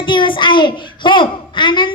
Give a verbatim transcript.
दिवस आहे. हो, आनंद